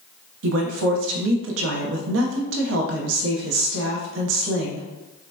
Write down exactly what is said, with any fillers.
He went forth to meet the giant with nothing to help him save his staff and sling.